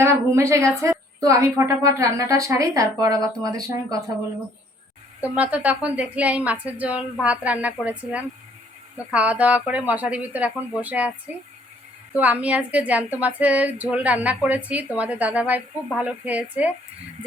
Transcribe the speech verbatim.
আমার ঘুম এসে গেছে, তো আমি ফটাফট রান্নাটা সারি, তারপর আবার তোমাদের সঙ্গে কথা বলবো। তোমরা তো তখন দেখলে আমি মাছের ঝোল ভাত রান্না করেছিলাম। তো খাওয়া দাওয়া করে মশারির ভিতর এখন বসে আছি। তো আমি আজকে জ্যান্ত মাছের ঝোল রান্না করেছি, তোমাদের দাদাভাই খুব ভালো খেয়েছে।